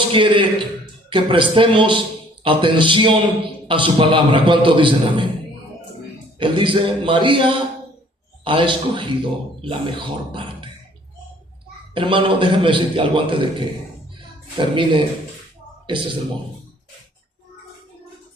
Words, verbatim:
quiere que prestemos atención a su palabra. ¿Cuántos dicen amén? Él dice: María ha escogido la mejor parte. Hermano, déjame decirte algo antes de que termine este sermón.